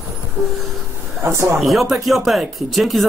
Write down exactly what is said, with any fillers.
Jopek, Jopek, dzięki za